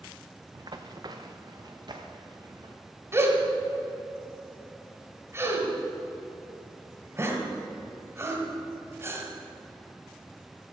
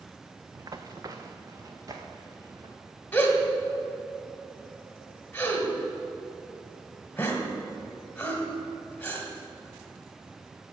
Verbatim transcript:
(no speech)